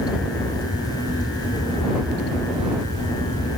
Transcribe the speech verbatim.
(no speech)